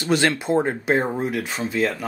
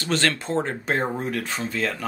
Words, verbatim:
was imported bare-rooted from Vietnam.